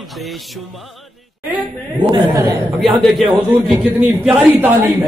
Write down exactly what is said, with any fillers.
बेशुमार वो बेहतर है। अब यहाँ देखिए हुजूर की कितनी प्यारी तालीम है।